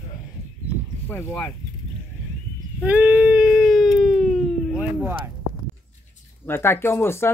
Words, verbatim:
Põe embora. Põe embora. Nós tá aqui almoçando.